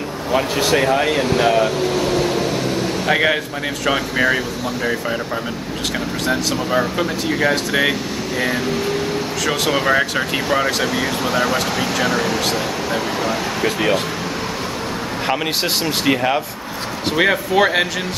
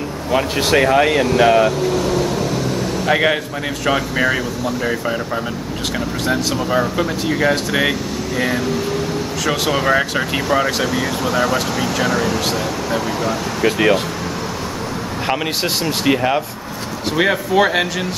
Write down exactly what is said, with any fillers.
Why don't you say hi and... Uh... Hi guys, my name is John Camary with the Londonderry Fire Department. I'm just going to present some of our equipment to you guys today and show some of our X R T products that we use with our Western Beat generators that, that we've got. Good deal. How many systems do you have? So we have four engines